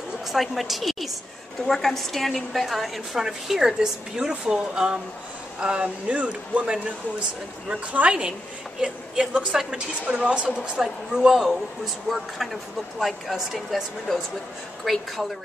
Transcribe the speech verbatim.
looks like Matisse. The work I'm standing uh, in front of here, this beautiful um, um, nude woman who's reclining, it, it looks like Matisse, but it also looks like Rouault, whose work kind of looked like uh, stained glass windows with great coloring.